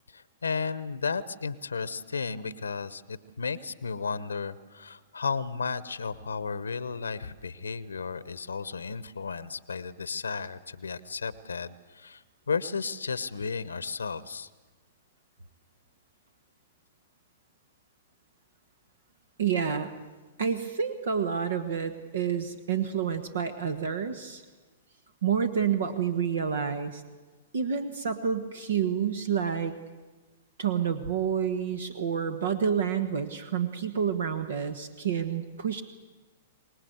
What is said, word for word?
And that's interesting because it makes me wonder how much of our real life behavior is also influenced by the desire to be accepted versus just being ourselves. Yeah, I think a lot of it is influenced by others more than what we realized. Even subtle cues like tone of voice or body language from people around us can push